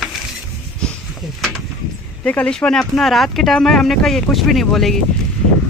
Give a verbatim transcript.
देख अलिशवा ने अपना रात के टाइम है, हमने कहा ये कुछ भी नहीं बोलेगी,